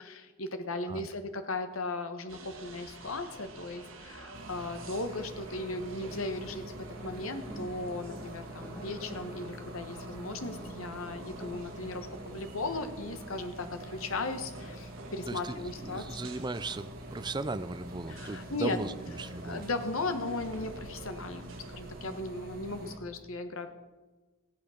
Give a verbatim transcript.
и так далее. Но если это какая-то уже накопленная ситуация, то есть а, долго что-то или нельзя ее решить в этот момент, то, например, там, вечером или когда есть возможность, я иду на тренировку по волейболу и, скажем так, отключаюсь, То есть ты пересматриваю ситуацию. занимаешься профессиональным волейболом? Ты давно Нет, занимаешься э, волейболом? давно, но не профессионально, скажем так. Я бы не, м- не могу сказать, что я играю